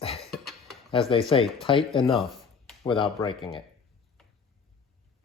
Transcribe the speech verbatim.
as they say, tight enough without breaking it.